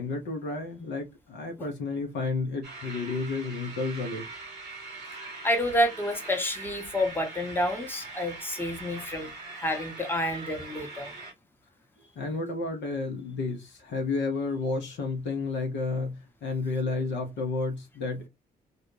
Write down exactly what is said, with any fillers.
finger to try. Like I personally find it reduces wrinkles a bit. I do that too, especially for button downs. It saves me from having to iron them later. And what about uh, this? Have you ever washed something like uh, and realized afterwards that